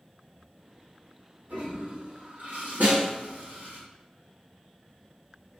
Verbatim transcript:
(no speech)